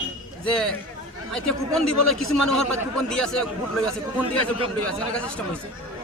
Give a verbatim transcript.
যে এতিয়া কুপন দিবলৈ কিছু মানুহৰ কুপন দি আছে, ভোট লৈ আছে, কুপন দি আছে, ভোট লৈ আছে, এনেকুৱা চিষ্টেম হৈছে।